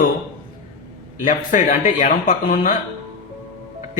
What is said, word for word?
left side అంటే ఎడం పక్కన ఉన్న